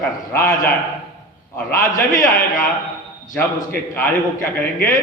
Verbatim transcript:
का राज आए, और राज जब ही आएगा जब उसके कार्य को क्या करेंगे,